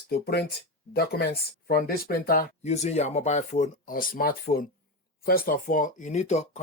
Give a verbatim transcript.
to print documents from this printer using your mobile phone or smartphone. First of all, you need to